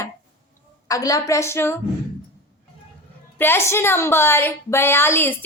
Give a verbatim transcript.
अगला प्रश्न प्रश्न नंबर बयालीस,